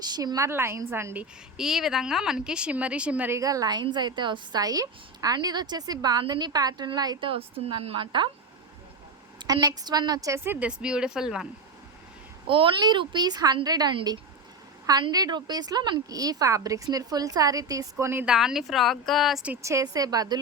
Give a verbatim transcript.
Shimmer lines అండి. ఈ విధంగా మనకి షిమ్మరీ షిమ్మరీగా లైన్స్ అయితే వస్తాయి. అండ్ ఇది వచ్చేసి బాందిని ప్యాటర్న్లో అయితే వస్తుందన్నమాట. అండ్ నెక్స్ట్ వన్ వచ్చేసి this beautiful one, only rupees hundred అండి. హండ్రెడ్ రూపీస్లో మనకి ఈ ఫ్యాబ్రిక్స్ మీరు ఫుల్ శారీ తీసుకొని దాన్ని ఫ్రాక్గా స్టిచ్ చేసే బదులు